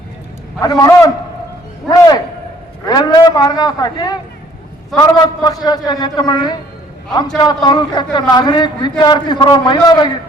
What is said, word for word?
आणि म्हणून पुढे रेल्वे मार्गासाठी सर्वच पक्षाचे नेते मंडळी, आमच्या तालुक्याचे नागरिक, विद्यार्थी, सर्व महिला